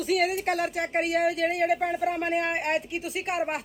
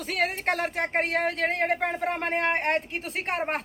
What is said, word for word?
ਤੁਸੀਂ ਇਹਦੇ 'ਚ ਕਲਰ ਚੈੱਕ ਕਰੀ ਜਾਓ ਜਿਹੜੇ ਜਿਹੜੇ ਭੈਣ ਭਰਾਵਾਂ ਨੇ ਐਤਕੀ ਤੁਸੀਂ ਘਰ ਵਾਸਤੇ